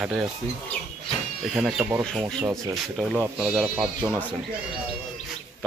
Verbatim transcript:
হাটে আছি। এখানে একটা বড় সমস্যা আছে, সেটা হলো আপনারা যারা পাঁচজন আছেন